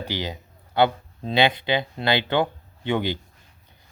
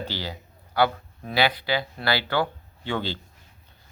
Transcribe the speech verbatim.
है। अब नेक्स्ट है नाइट्रो यौगिक।